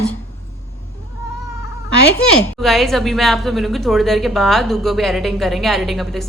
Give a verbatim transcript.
आए थे। तो गाइज अभी मैं आपसे मिलूंगी थोड़ी देर के बाद। दुग्गो भी एडिटिंग करेंगे, एडिटिंग अभी तक